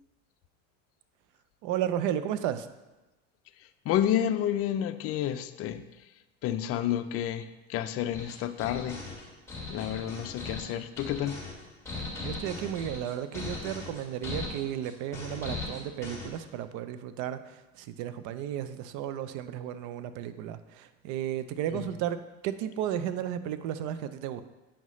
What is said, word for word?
Hola Rogelio, ¿cómo estás? Muy bien, muy bien. Aquí, este, pensando qué, qué hacer en esta tarde. La verdad no sé qué hacer. ¿Tú qué tal? Yo estoy aquí muy bien. La verdad que yo te recomendaría que le pegues una maratón de películas para poder disfrutar. Si tienes compañía, si estás solo, siempre es bueno una película. Eh, te quería consultar, ¿qué tipo de géneros de películas son las que a ti te gustan?